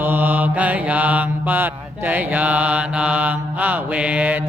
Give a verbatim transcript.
กยังปัจจยานังอเว